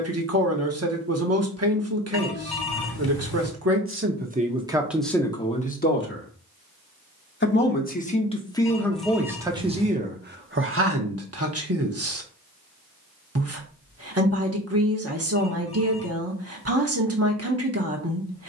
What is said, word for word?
The deputy coroner said it was a most painful case and expressed great sympathy with Captain Sinico and his daughter. At moments he seemed to feel her voice touch his ear, her hand touch his. And by degrees I saw my dear girl pass into my country garden,